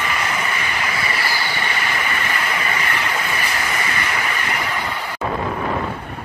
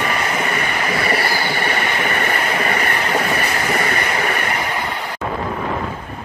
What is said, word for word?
(no speech)